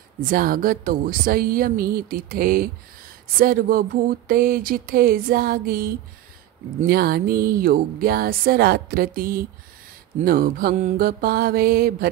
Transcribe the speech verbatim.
जागतो संयमी तिथे, सर्वभूते जिथे जागी, ज्ञानी योग्यास रात्रती, न भंग पावे